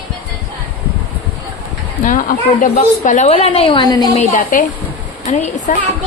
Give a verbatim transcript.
Na, ah, for the box pala. Wala na yung ano ni May dati. Ano yung isa?